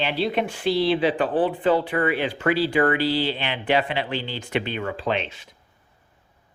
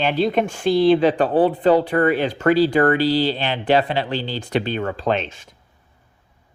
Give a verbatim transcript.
And you can see that the old filter is pretty dirty and definitely needs to be replaced.